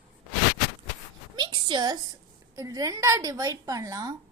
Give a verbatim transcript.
Mixtures ரெண்டா divide பண்ணலாம்.